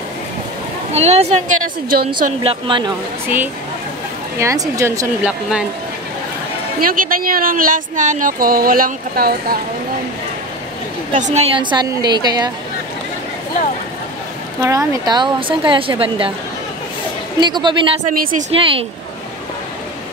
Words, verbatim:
Nalasan ka na si Johnson Blackman, oh. See? Yan, si Johnson Blackman. Yung kita nyo lang last na ano ko, walang katao-tao nun. Tapos ngayon, Sunday, kaya marami tao. Saan kaya siya banda? Hindi ko pa binasa message niya eh.